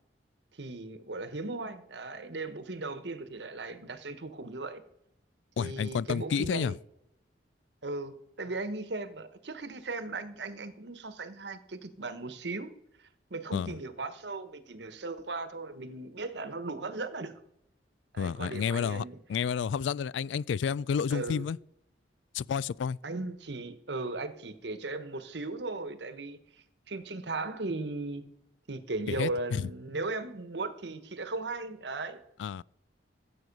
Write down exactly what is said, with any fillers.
thì gọi là hiếm hoi đấy. Đây là bộ phim đầu tiên của thể loại này đạt doanh thu khủng như vậy. Ôi, anh Thì quan cái tâm bộ kỹ phim thế nhỉ? này, ừ, tại vì anh đi xem trước khi đi xem anh anh anh cũng so sánh hai cái kịch bản một xíu, mình không Ờ, tìm hiểu quá sâu, mình tìm hiểu sơ qua thôi, mình biết là nó đủ hấp dẫn là được. Đấy, ờ, quan điểm của nghe bắt anh là đầu như- nghe bắt đầu hấp dẫn rồi đấy. Anh anh kể cho em cái nội dung phim với. ừ, Spoil spoil. anh chỉ ừ anh chỉ kể cho em một xíu thôi, tại vì phim trinh thám thì thì kể Kể nhiều hết. là nếu em muốn thì thì đã không hay đấy. À,